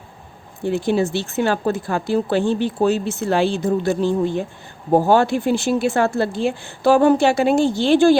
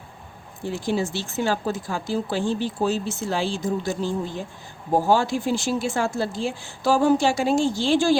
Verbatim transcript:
ये देखिए नज़दीक से मैं आपको दिखाती हूँ, कहीं भी कोई भी सिलाई इधर उधर नहीं हुई है, बहुत ही फिनिशिंग के साथ लगी है। तो अब हम क्या करेंगे, ये जो